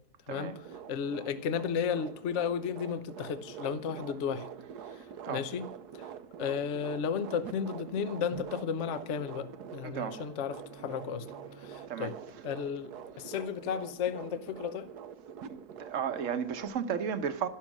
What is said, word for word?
تمام. تمام. ال- الجناب اللي هي الطويلة أوي دي دي ما بتتاخدش لو انت واحد ضد واحد. اه. ماشي. آه لو انت اتنين ضد اتنين ده انت بتاخد الملعب كامل بقى يعني ده. عشان تعرفوا تتحركوا اصلا. طيب تمام. ال... السيرف بتلعب ازاي؟ عندك فكرة؟ طيب. آه، يعني بشوفهم تقريبا بيرفعوا